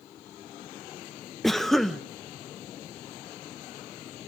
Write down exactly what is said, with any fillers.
(no speech)